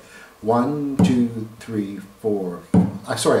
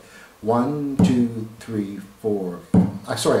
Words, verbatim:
One, two, three, four. Uh, sorry.